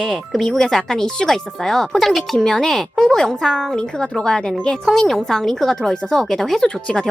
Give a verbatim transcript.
그 미국에서 약간의 이슈가 있었어요. 포장지 뒷면에 홍보 영상 링크가 들어가야 되는 게 성인 영상 링크가 들어있어서 게다가 회수 조치가 되어